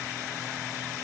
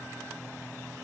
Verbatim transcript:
(no speech)